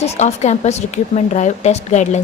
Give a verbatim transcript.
This off-campus recruitment drive test guidelines.